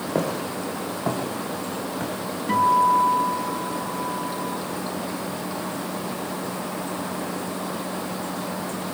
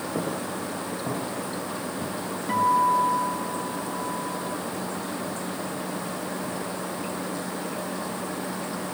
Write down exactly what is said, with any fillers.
(no speech)